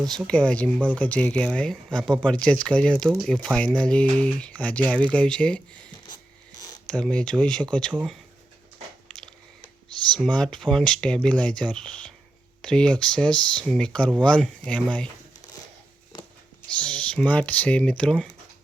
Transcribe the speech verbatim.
શું કહેવાય જિમ્બલ કે જે કહેવાય આપણે પરચેઝ કર્યું હતું એ ફાઇનલી આજે આવી ગયું છે. તમે જોઈ શકો છો smartphone stabiliser three access maker one એમ આઈ સ્માર્ટ છે મિત્રો.